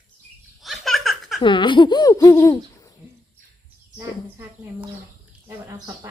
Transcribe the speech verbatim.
ล่างคักในมือแล้วเอาเข้าไป